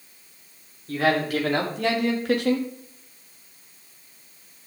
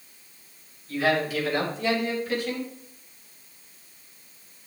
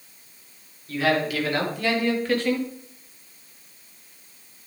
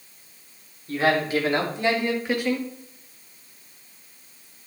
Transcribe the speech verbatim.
You haven't given up the idea of pitching?